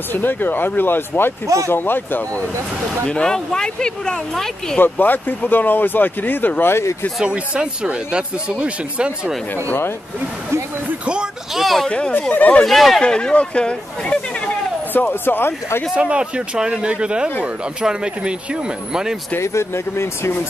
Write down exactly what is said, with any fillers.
Mister Nigger, I realize white people what? don't like that word. You know? Oh, white people don't like it. But black people don't always like it either, right? It, so we censor it. That's the solution, censoring it, right? Record? If oh, I can. Oh, you're okay, you're okay. So, so I'm, I guess I'm out here trying to nigger the N-word. I'm trying to make it mean human. My name's David. Nigger means human.